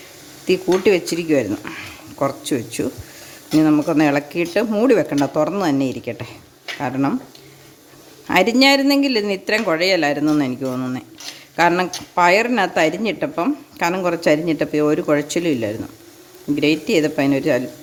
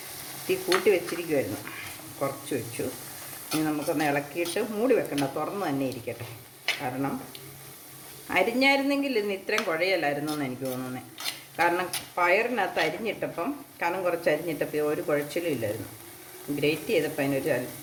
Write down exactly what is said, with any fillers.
തീ കൂട്ടി വെച്ചിരിക്കുമായിരുന്നു, കുറച്ച് വെച്ചു. ഇനി നമുക്കൊന്ന് ഇളക്കിയിട്ട് മൂടി വെക്കണ്ട, തുറന്ന് തന്നെ ഇരിക്കട്ടെ. കാരണം അരിഞ്ഞായിരുന്നെങ്കിൽ ഇതിന് ഇത്രയും കുഴയലായിരുന്നു എന്ന് എനിക്ക് തോന്നുന്നത്. കാരണം പയറിനകത്ത് അരിഞ്ഞിട്ടപ്പം കനം കുറച്ച് അരിഞ്ഞിട്ടപ്പോൾ ഒരു കുഴച്ചിലും ഇല്ലായിരുന്നു. ഗ്രേറ്റ് ചെയ്തപ്പോൾ അതിനൊരു